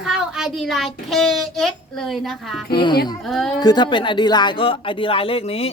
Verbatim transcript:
เข้า ไอ ดี ไลน์ เค เอส เลยนะคะ เค เอส เออคือถ้าเป็น ไอ ดี ไลน์ก็ ไอ ดี ไลน์เลขนี้